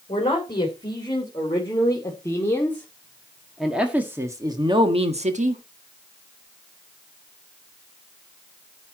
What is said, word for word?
Were not the Ephesians originally Athenians? And Ephesus is no mean city.